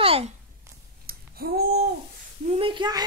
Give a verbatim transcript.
है? हो मुंह में क्या है?